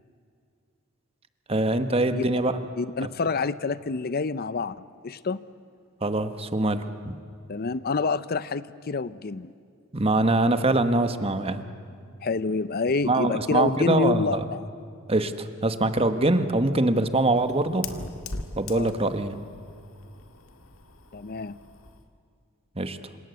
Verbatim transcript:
آه انت ايه الدنيا يبقى بقى؟ يبقى نتفرج عليه التلات اللي جاي مع بعض، قشطه. خلاص وماله. تمام، انا بقى اقترح عليك الكيرة والجن. ما انا انا فعلا ناوي اسمعه يعني. حلو، يبقى ايه، يبقى اسمعه كيرة اسمعه كده والجن يوم ولا؟ الاربعاء. قشطة، اسمع كده والجن، او ممكن نبقى نسمعه مع بعض برضه، وبقول لك رأيي يعني. تمام. قشطة.